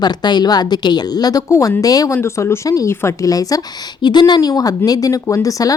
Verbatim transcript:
ಬರ್ತಾ ಇಲ್ವಾ, ಅದಕ್ಕೆ ಎಲ್ಲದಕ್ಕೂ ಒಂದೇ ಒಂದು ಸೊಲ್ಯೂಷನ್ ಈ ಫರ್ಟಿಲೈಸರ್. ಇದನ್ನು ನೀವು ಹದಿನೈದು ದಿನಕ್ಕೆ ಒಂದು ಸಲ